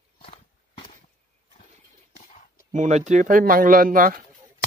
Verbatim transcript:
Mùa này chưa thấy măng lên ta.